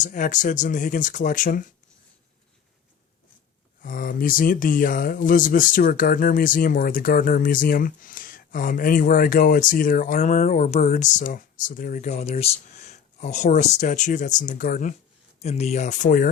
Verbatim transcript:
axe heads in the Higgins collection. Uh, museum, the uh, Elizabeth Stewart Gardner Museum or the Gardner Museum. Um, anywhere I go, it's either armor or birds. So, so there we go. There's a Horace statue that's in the garden, in the uh, foyer.